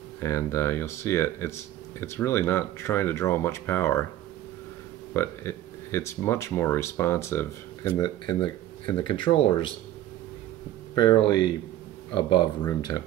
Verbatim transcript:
and uh, you'll see it. It's it's really not trying to draw much power, but it, it's much more responsive. In the in the in the controllers, barely above room temp